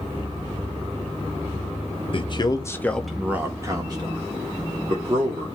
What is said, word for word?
They killed, scalped, and robbed Comstock, but Grover